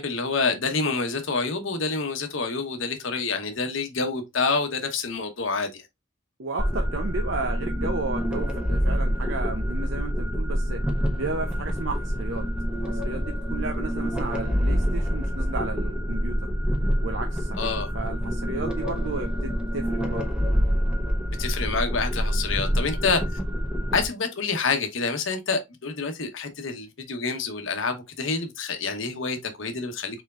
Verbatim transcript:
اللي هو ده ليه مميزاته وعيوبه، وده ليه مميزاته وعيوبه، وده ليه طريق يعني ده ليه الجو بتاعه، وده نفس الموضوع عادي يعني. وأكتر كمان بيبقى غير الجو، هو الجو ف فعلًا حاجة مهمة زي ما أنت بتقول، بس بيبقى بقى في حاجة اسمها حصريات. الحصريات دي بتكون لعبة نازلة مثلًا على الPlayStation مش نازلة على الكمبيوتر، والعكس صحيح، آه. فالحصريات دي برضه بت بتفرق برضه. بتفرق معاك بقى حتّة الحصريات. طب أنت عايزك بقى تقول لي حاجة كده، يعني مثلًا أنت بتقول دلوقتي حتّة الفيديو جيمز والألعاب وكده هي اللي بتخ يعني دي هوايتك وهي دي اللي بتخلّيك